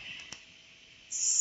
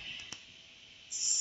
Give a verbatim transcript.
(no speech)